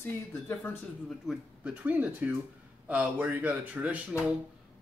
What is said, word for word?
see the differences between the two, uh, where you got a traditional